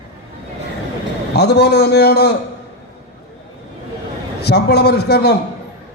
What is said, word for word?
അതുപോലെ തന്നെയാണ് ശമ്പള പരിഷ്കരണം.